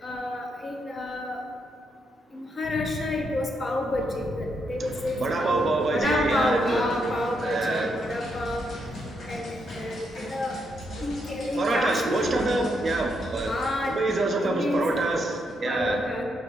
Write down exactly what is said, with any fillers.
Uh, in uh, in Maharashtra, it was pav bhaji. that They will say Vada pav, pav bhaji. vada pav, Yeah, yeah, yeah. pav bhaji, Uh, vada pav, and and, and uh, in, in Parathas. Most of Kashmir, the yeah, uh, ah, Dubai is also famous for Dubai is parathas. Yeah. paratha.